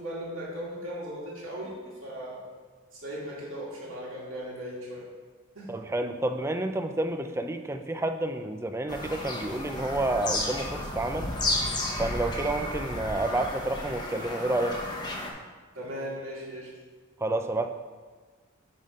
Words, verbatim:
بقى نبدا اكونت كده ما ظبطتش قوي، فسايبها كده اوبشن على جنب يعني بعيد شويه. طب حلو. طب بما ان انت مهتم بالخليج، كان في حد من زمايلنا كده كان بيقول لي ان هو قدامه فرصة عمل، فانا لو كده ممكن ابعت لك رقم وتكلمه، ايه رأيك؟ تمام ماشي قشطة. خلاص ابعت.